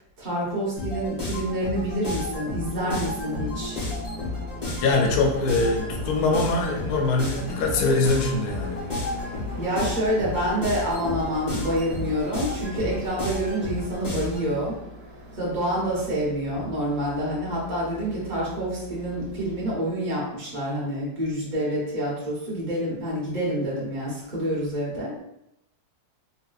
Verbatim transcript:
Tarkovski'nin filmlerini bilir misin? İzler misin hiç? Yani çok e, tutunmam ama normal birkaç sefer izlemişimdir yani. Ya şöyle, ben de aman aman bayılmıyorum. Çünkü ekranda görünce insanı bayıyor. Mesela Doğan da sevmiyor normalde hani. Hatta dedim ki Tarkovski'nin filmini oyun yapmışlar hani, Gürcü Devlet Tiyatrosu. Gidelim hani gidelim dedim yani, sıkılıyoruz evde.